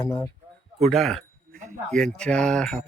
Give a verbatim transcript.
कुडा यांच्या